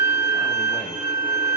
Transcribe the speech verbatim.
far away